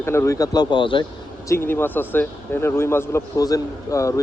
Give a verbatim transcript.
এখানে রুই কাতলাও পাওয়া যায়, চিংড়ি মাছ আছে, এখানে রুই মাছগুলো ফ্রোজেন রুই